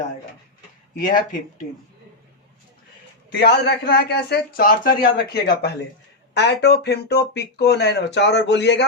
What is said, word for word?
आएगा, ये है फिफ्टीन। तो याद रखना है कैसे, चार चार याद रखिएगा पहले, एटो, फेमटो, पिको, नैनो, चार और बोलिएगा।